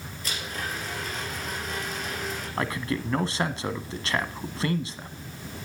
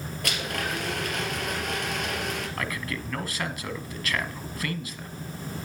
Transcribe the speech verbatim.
I could get no sense out of the chap who cleans them.